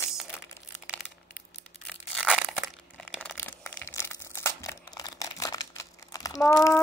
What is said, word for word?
Mom.